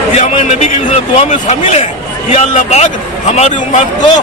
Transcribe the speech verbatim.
ये हमारे नबी के दुआ में शामिल है कि अल्लाह पाक हमारी उम्मत को